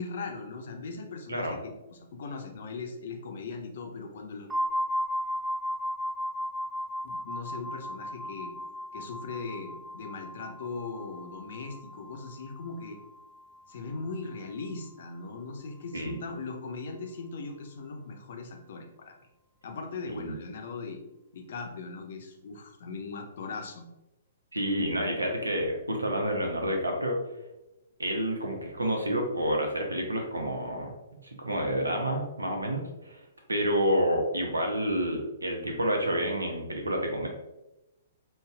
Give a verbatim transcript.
es raro, ¿no? O sea, ves al personaje Claro. que, o sea, tú conoces, ¿no? Él es, él es comediante y todo, pero cuando lo no sé, un personaje que, que sufre de, de maltrato doméstico, cosas así, es como que se ve muy realista, ¿no? No sé, es que son Sí. tan, los comediantes siento yo que son los mejores actores para mí. Aparte de, bueno, Sí. Leonardo Di, DiCaprio, ¿no? Que es, uf, también un actorazo. Sí, no, y fíjate que justo hablando de Leonardo DiCaprio, él como que es conocido por hacer películas como, así como de drama, más o menos, pero igual el tipo lo ha hecho bien en películas de comedia.